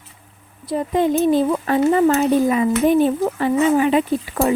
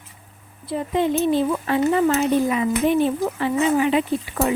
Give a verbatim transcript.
ಜೊತೆಯಲ್ಲಿ ನೀವು ಅನ್ನ ಮಾಡಿಲ್ಲ ಅಂದರೆ ನೀವು ಅನ್ನ ಮಾಡೋಕೆ ಇಟ್ಕೊಳ್ಳಿ.